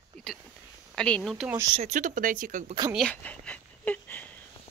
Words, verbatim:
Олень, ну ты можешь отсюда подойти как бы ко мне.